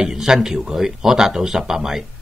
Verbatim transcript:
延伸橋距可達到十八米。